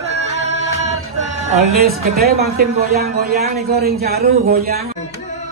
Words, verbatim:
Alis gede makin goyang-goyang nih, Ring Caru goyang.